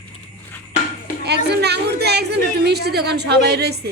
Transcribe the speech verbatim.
একজন আঙুর তো একজন একটু মিষ্টি দোকান সবাই রয়েছে।